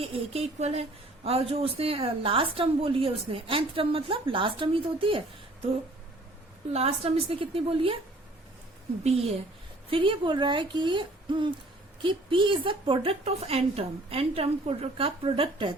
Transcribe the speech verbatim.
ए के इक्वल है, और जो उसने लास्ट टर्म बोली है उसने nth टर्म मतलब लास्ट टर्म ही तो होती है, तो लास्ट टर्म इसने कितनी बोली है, b है। फिर ये बोल रहा है कि कि p is the product of n term, n term का प्रोडक्ट है,